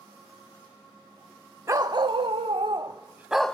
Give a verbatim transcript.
(no speech)